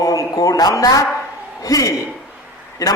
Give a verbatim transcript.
mkuu namna hii.